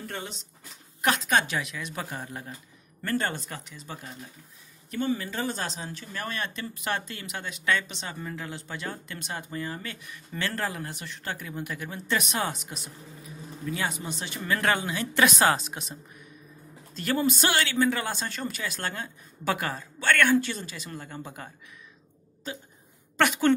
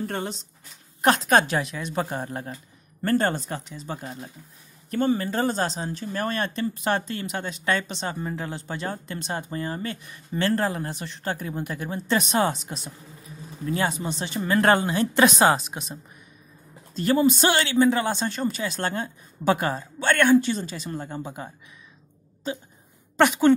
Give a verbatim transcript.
minerals कत कत जाए बकार लगान मिनरल्स कत बकार लगान यम मिनरल्स आसान मे वन तम सात यम सात टाइप्स ऑफ मिनरल्स पजान तम सात वन मे मिनरलन हसा तकरीबन तकरीबन त्रे सास कस्म दुनिया मज मिनरलन हंद त्रे सास कस्म तो यम सारी मिनरल आसान लगान बकार वारियाहन चीजन लगान बकार तो प्रथ कुन